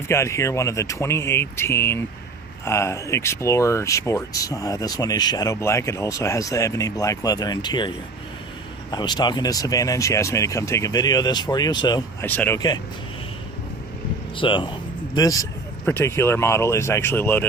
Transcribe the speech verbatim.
I've got here one of the twenty eighteen uh, Explorer Sports. Uh, this one is shadow black. It also has the ebony black leather interior. I was talking to Savannah and she asked me to come take a video of this for you, so I said okay. So this particular model is actually loaded